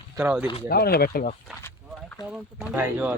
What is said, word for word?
કરાવી દીધી છે ભાઈ જો